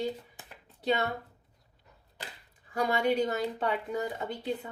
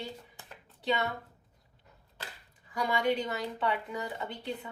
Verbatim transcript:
क्या हमारे divine partner अभी के साथ